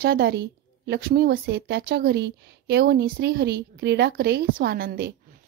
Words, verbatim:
मागच्या दारी लक्ष्मी वसे त्याच्या घरी येऊनी श्रीहरी क्रीडा करे स्वानंदे.